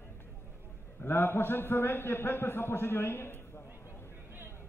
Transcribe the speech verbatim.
La prochaine femelle qui est prête peut se rapprocher du ring.